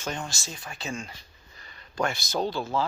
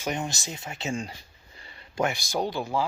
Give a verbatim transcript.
I want to see if I can... Boy, I've sold a lot.